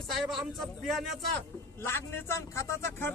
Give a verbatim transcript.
साहेब आमचा बियाण्याचा लागणीचा खताचा खर्च